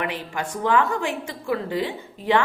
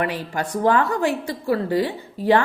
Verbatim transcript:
அவனை பசுவாக வைத்துக்கொண்டு